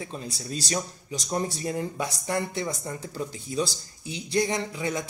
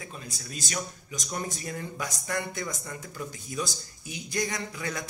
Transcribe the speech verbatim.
con el servicio. Los cómics vienen bastante, bastante protegidos y llegan relativamente